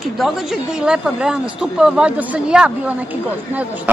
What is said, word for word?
događaj gde je Lepa Brejana nastupala, valjda sam i ja bila neki gost, ne znaš što.